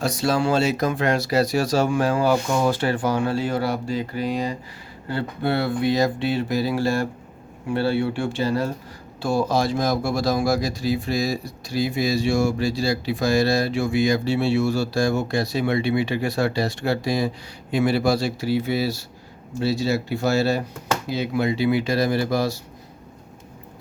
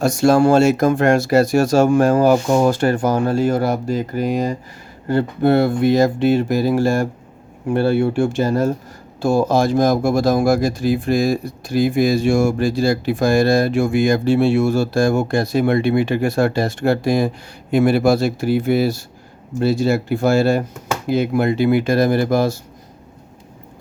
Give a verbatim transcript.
अस्सलामुअलैकुम फ्रेंड्स, कैसे हो सब। मैं हूं आपका होस्ट इरफान अली और आप देख रहे हैं V F D repairing lab, मेरा यूट्यूब चैनल। तो आज मैं आपको बताऊंगा कि थ्री फेज थ्री फेज़ जो ब्रिज रेक्टिफायर है जो वी एफ डी में यूज़ होता है वो कैसे मल्टीमीटर के साथ टेस्ट करते हैं। ये मेरे पास एक थ्री फेज़ ब्रिज रेक्टिफायर है, ये एक मल्टीमीटर है मेरे पास।